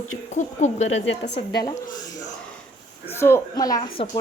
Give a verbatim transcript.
खूप खूप गरज आहे आता सध्याला. सो मला सपोर्ट